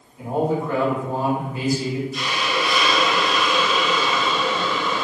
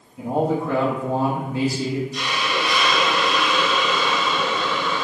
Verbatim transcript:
and all the crowd of wan, emaciated